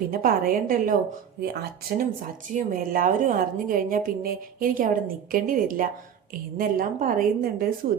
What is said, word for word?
പിന്നെ പറയണ്ടല്ലോ, അച്ഛനും സച്ചിയും എല്ലാവരും അറിഞ്ഞു കഴിഞ്ഞാൽ പിന്നെ എനിക്ക് അവിടെ നിൽക്കേണ്ടി വരില്ല എന്നെല്ലാം പറയുന്നുണ്ട് സുധി.